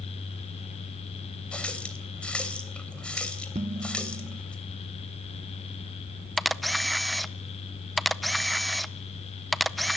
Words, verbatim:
(no speech)